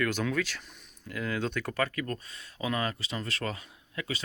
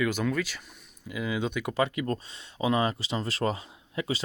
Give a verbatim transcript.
ją zamówić do tej koparki, bo ona jakoś tam wyszła jakoś